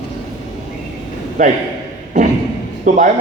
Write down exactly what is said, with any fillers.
Right. तो bio